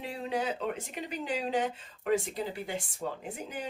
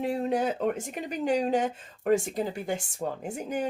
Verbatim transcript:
Nuna, or is it going to be Nuna, or is it going to be this one? Is it Nuna?